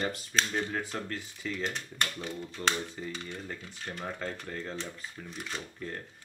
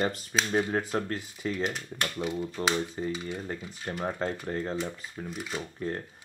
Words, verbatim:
Left spin Beyblade सब भी ठीक है, मतलब वो तो वैसे ही है, लेकिन स्टेमिना टाइप रहेगा लेफ्ट स्पिन भी तो ओके है।